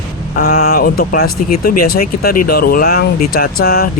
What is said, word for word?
Uh, untuk plastik itu biasanya kita didaur ulang, dicacah,